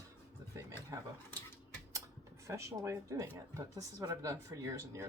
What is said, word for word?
that they may have a professional way of doing it, but this is what I've done for years and years.